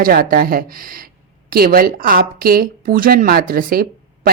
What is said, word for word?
जाता है। केवल आपके पूजन मात्र से